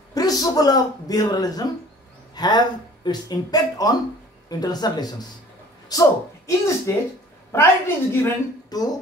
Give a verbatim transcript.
Principle of behavioralism have its impact on international relations. So, in this stage, priority is given to